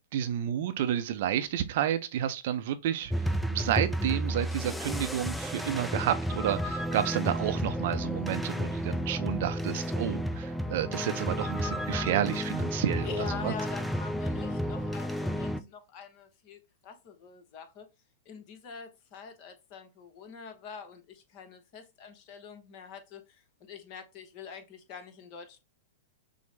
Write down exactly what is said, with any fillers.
diesen Mut oder diese Leichtigkeit, die hast du dann wirklich seitdem, seit dieser Kündigung für immer gehabt? Oder gab es dann da auch noch mal so Momente, wo du dann schon dachtest, oh, äh, das ist jetzt aber doch ein bisschen gefährlich finanziell oder Ja, sowas? ja, da kam nämlich noch eine, direkt noch eine viel krassere Sache. In dieser Zeit, als dann Corona war und ich keine Festanstellung mehr hatte und ich merkte, ich will eigentlich gar nicht in Deutsch